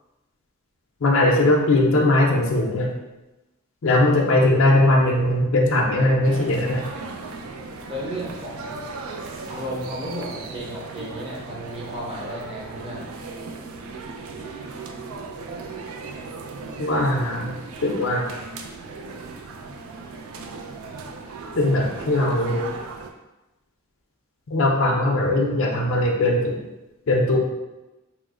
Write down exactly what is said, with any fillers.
มันอาจจะคิดว่าปีนต้นไม้สูงๆเนี่ยแล้วมันจะไปถึงได้ในวันหนึ่งมันเป็นฉากนี้มันไม่คิดอย่างนั้นนะโดยเรื่องของอารมณ์ความรู้สึกของเพลงกับเพลงนี้เนี่ยมันมีความหมายอะไรไงเพื่อนว่าถึงว่าซึ่งแบบที่เราเราฟังก็แบบว่าอย่าทำอะไรเกินเกินตุก